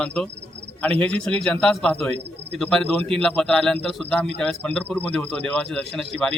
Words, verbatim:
म्हणतो आणि हे जी सगळी जनताच पाहतोय ती दुपारी दोन तीनला पत्र आल्यानंतर सुद्धा आम्ही त्यावेळेस पंढरपूरमध्ये होतो, देवाच्या दर्शनाची वारी